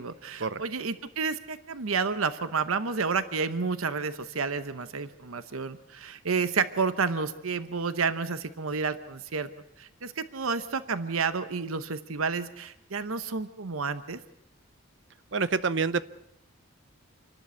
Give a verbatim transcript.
Correcto. Oye, ¿y tú crees que ha cambiado la forma? Hablamos de ahora que ya hay muchas redes sociales, demasiada información, eh, se acortan los tiempos, ya no es así como de ir al concierto. ¿Crees que todo esto ha cambiado y los festivales ya no son como antes? Bueno, es que también dep